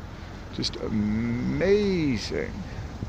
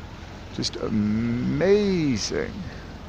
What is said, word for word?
Just amazing.